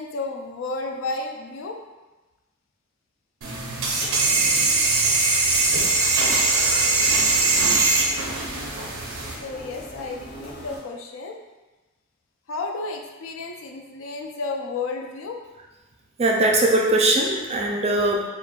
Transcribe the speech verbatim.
So worldwide view. So yes, I repeat the question. How do experience influence your worldview? Yeah, that's a good question. And uh,